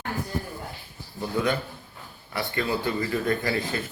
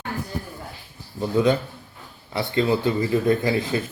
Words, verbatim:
বন্ধুরা, আজকের মতো ভিডিওটা এখানে শেষ